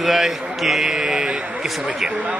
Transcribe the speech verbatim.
que, que se requiere.